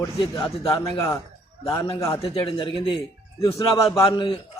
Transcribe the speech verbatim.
కొడికి అతి దారుణంగా దారుణంగా హత్య చేయడం జరిగింది. ఇది హుస్నాబాద్ బార్